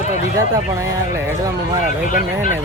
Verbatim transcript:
તો દીધા હતા પણ અહીંયા આગળ હેડવામાં મારા ભાઈબંધને છે ને